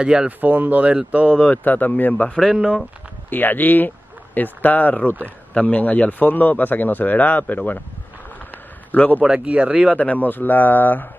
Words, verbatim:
Allí al fondo del todo está también Bafresno y allí está Rute, también allí al fondo, pasa que no se verá, pero bueno. Luego por aquí arriba tenemos la,